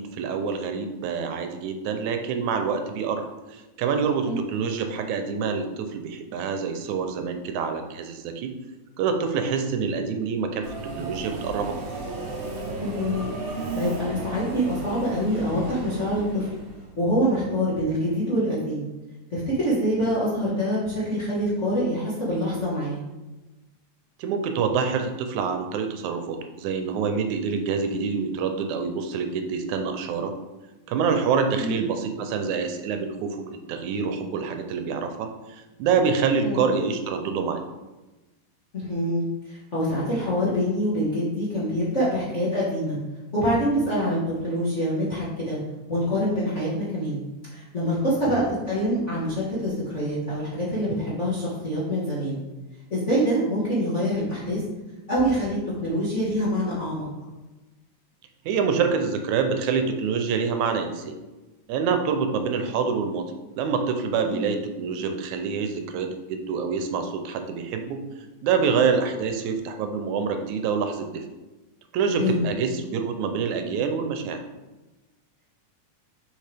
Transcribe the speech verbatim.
في الأول غريب عادي جدًا، لكن مع الوقت بيقرّب. كمان يربط إمم. التكنولوجيا بحاجة قديمة الطفل بيحبها زي الصور زمان كده على الجهاز الذكي، كده الطفل يحس إن القديم ليه مكان في التكنولوجيا بتقرّبه. جميل. طيب أنا ساعات بيبقى صعب أوي أوضّح مشاعر الطفل وهو محتار بين الجديد والقديم، تفتكر إزاي بقى أظهر ده بشكل يخلّي القارئ يحس باللحظة معاه؟ أنتِ ممكن توضّحي حيرة الطفل عن طريق تصرفاته، زي إن هو يمد إيديه للجهاز الجديد ويتردد أو يبُص للجد يستنى إشارة. كمان الحوار الداخلي إمم. البسيط مثلًا زي أسئلة بين خوفه من التغيير وحبه للحاجات اللي بيعرفها، ده بيخلّي إمم. القارئ يعيش تردده معاه. اهم. هو ساعات الحوار بيني وبين جدي كان بيبدأ بحكايات قديمة وبعدين نسأل عن التكنولوجيا ونضحك كده ونقارن بين حياتنا كمان. لما القصة بقى بتتكلم عن مشاركة الذكريات أو الحاجات اللي بتحبها الشخصيات من زمان، إزاي ده ممكن يغير الأحداث أو يخلي التكنولوجيا ليها معنى أعمق؟ هي مشاركة الذكريات بتخلّي التكنولوجيا ليها معنى إنساني، لإنها بتربط ما بين الحاضر والماضي. لمّا الطفل بقى مم. بيلاقي التكنولوجيا بتخلّيه يعيش ذكرياته بجد أو يسمع صوت حد بيحبه، ده بيغيّر الأحداث ويفتح باب لمغامرة جديدة ولحظة دفء. التكنولوجيا بتبقى مم. جسر بيربط ما بين الأجيال والمشاعر.